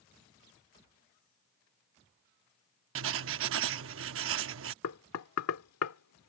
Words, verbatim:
(no speech)